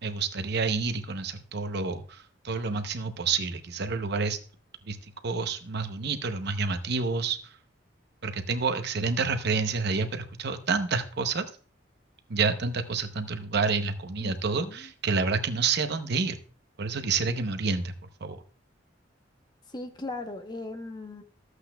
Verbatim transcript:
me gustaría ir y conocer todo lo, todo lo máximo posible. Quizás los lugares turísticos más bonitos, los más llamativos, porque tengo excelentes referencias de allá, pero he escuchado tantas cosas, ya tantas cosas, tantos lugares, la comida, todo, que la verdad que no sé a dónde ir. Por eso quisiera que me orientes, por favor. Sí, claro. em,